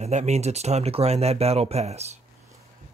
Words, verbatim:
And that means it's time to grind that battle pass.